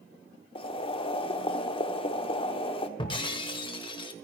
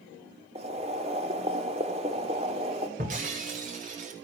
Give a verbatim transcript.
(no speech)